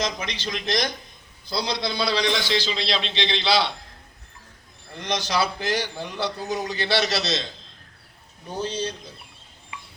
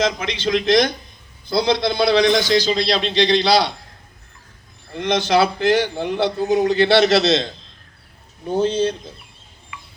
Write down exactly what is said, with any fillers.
படிக்க சொல்லிட்டு சோம்பேறித்தனமான வேலையெல்லாம் செய்ய சொல்றீங்க அப்படின்னு கேட்குறீங்களா? நல்லா சாப்பிட்டு நல்லா தூங்குறவங்களுக்கு என்ன இருக்காது, நோயே இருக்காது.